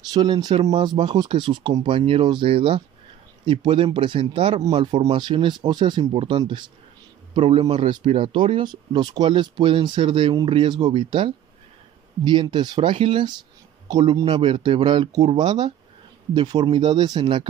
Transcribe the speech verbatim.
suelen ser más bajos que sus compañeros de edad y pueden presentar malformaciones óseas importantes, problemas respiratorios, los cuales pueden ser de un riesgo vital, dientes frágiles, columna vertebral curvada, deformidades en la